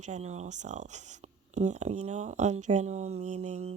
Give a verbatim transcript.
general self, you know, you know, on general meaning